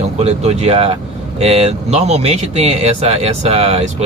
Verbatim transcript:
É um coletor de ar, é, normalmente tem essa, essa